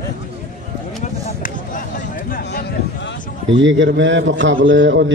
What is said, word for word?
ये घर में मुकाबले